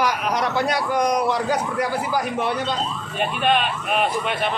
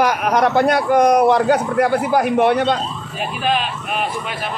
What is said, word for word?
Pak, harapannya ke warga seperti apa sih Pak, himbauannya Pak? Ya kita uh, supaya sama